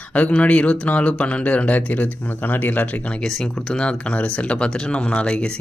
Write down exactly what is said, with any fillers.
அதுக்கு முன்னாடி இருபத்தி நாலு பன்னெண்டு ரெண்டாயிரத்தி இருபத்தி மூணுக்கான டி லாட்ரிக்கான கெஸ்ஸிங் கொடுத்துருந்தேன். அதுக்கான ரிசல்ட்டை பார்த்துட்டு நம்ம நாளைக்கு கெஸ்ஸிங்